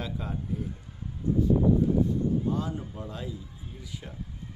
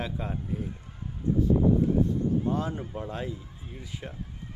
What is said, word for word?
का लेह मान बढ़ाई ईर्ष्या